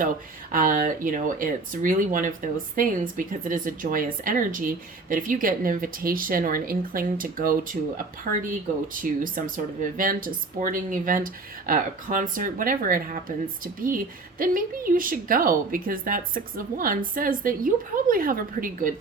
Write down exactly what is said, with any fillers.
So, uh, you know, it's really one of those things, because it is a joyous energy, that if you get an invitation or an inkling to go to a party, go to some sort of event, a sporting event, uh, a concert, whatever it happens to be, then maybe you should go, because that Six of Wands says that you probably have a pretty good